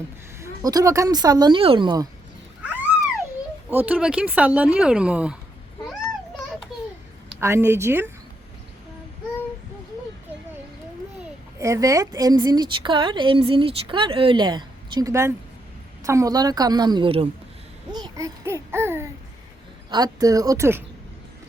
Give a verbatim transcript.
Otur bakalım, sallanıyor mu? Otur bakayım, sallanıyor mu? Anneciğim. Evet, emzini çıkar, emzini çıkar öyle. Çünkü ben tam olarak anlamıyorum. Attı. Attı, otur.